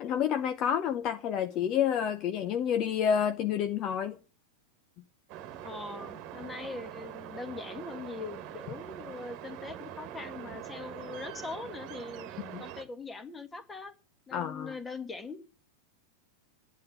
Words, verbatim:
Anh không biết năm nay có đâu không ta, hay là chỉ ờ, kiểu dạng giống như đi ờ, team building thôi. Ờ, năm nay đơn giản hơn nhiều, kiểu ờ, kinh tế cũng khó khăn mà sale rớt số nữa thì công ty cũng giảm ngân sách á, Ờ. nên đơn giản.